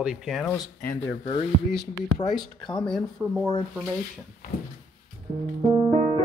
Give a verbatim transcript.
pianos, and they're very reasonably priced. Come in for more information.